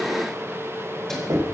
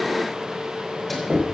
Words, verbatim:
(no speech)